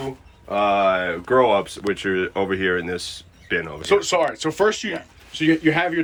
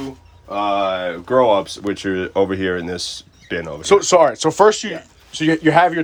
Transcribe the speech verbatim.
uh, grow ups, which are over here in this bin over so, here. So sorry. So first you, yeah. so you, you have your